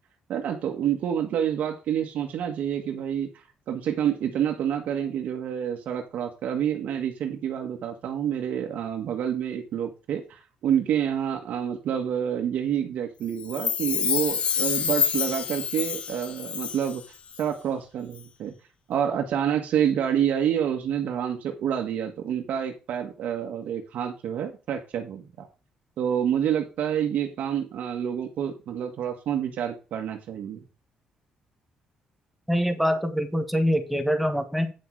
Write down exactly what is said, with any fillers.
है ना। तो उनको मतलब इस बात के लिए सोचना चाहिए कि भाई कम से कम इतना तो ना करें कि जो है सड़क क्रॉस कर। अभी मैं रिसेंट की बात बताता हूँ, मेरे अ, बगल में एक लोग थे, उनके यहाँ अ, मतलब अ, यही एग्जैक्टली हुआ कि वो बड्स लगा करके अ, मतलब सड़क क्रॉस कर रहे थे, और अचानक से एक गाड़ी आई और उसने धड़ाम से उड़ा दिया, तो उनका एक पैर अ, और एक हाथ जो है फ्रैक्चर हो गया। तो मुझे लगता है ये काम अ, लोगों को मतलब थोड़ा सोच विचार के करना चाहिए। नहीं, ये बात तो बिल्कुल सही है कि अगर हम अपने